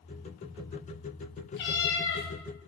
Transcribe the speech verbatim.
(no speech)